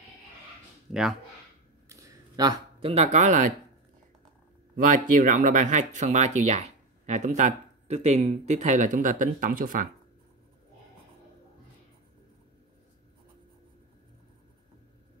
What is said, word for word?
Được không? Rồi chúng ta có là và chiều rộng là bằng hai phần ba chiều dài. À, chúng ta trước tiên tiếp theo là chúng ta tính tổng số phần.